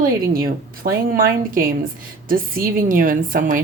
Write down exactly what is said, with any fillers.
manipulating you, playing mind games, deceiving you in some way,